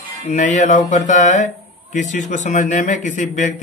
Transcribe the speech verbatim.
नहीं अलाउ करता है किस चीज को समझने में किसी व्यक्ति